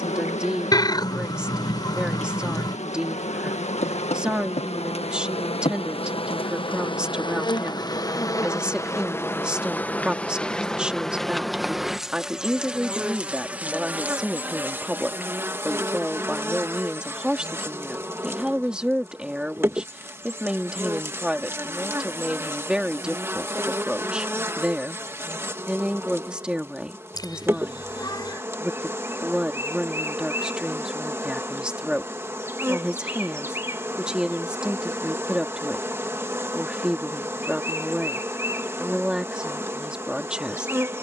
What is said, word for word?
The D embraced. Very sorry indeed for her. Sorry even if she intended to give her promise to Ralph Hammond as a sick animal still promising that she was bound. I could easily believe that from what I had seen of him in public, for though by no means a harsh-looking man, he had a reserved air which, if maintained in private, might have made him very difficult of approach. There, in an angle of the stairway, he was lying, with the blood running in dark streams from the back of his throat, while his hands, which he had instinctively put up to it, were feebly dropping away and relaxing on his broad chest.